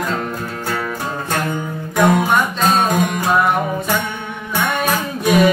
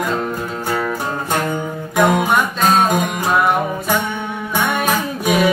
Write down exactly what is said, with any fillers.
trong mắt em màu xanh.